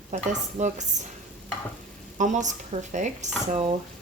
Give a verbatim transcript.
But this looks almost perfect, so